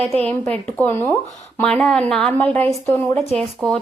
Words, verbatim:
అయితే ఏం పెట్టుకోను, మన నార్మల్ రైస్తో కూడా చేసుకోవచ్చు.